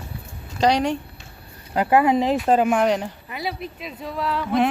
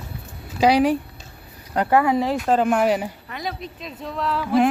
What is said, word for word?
કાંઈ નહીં, કહાન ને એવી શરમ આવે ને. હાલો પિક્ચર જોવા.